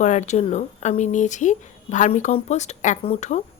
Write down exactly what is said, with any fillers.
করার জন্য আমি নিয়েছি ভার্মিকম্পোস্ট এক মুঠো,